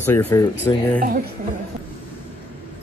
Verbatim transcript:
So your favorite singer? Okay.